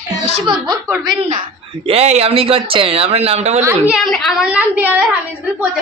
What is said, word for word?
বেশি বকবক করবেন না। এই আপনি করছেন, আপনার নামটা বলুন। আমি আমার নাম দিয়ালে হামিদুল।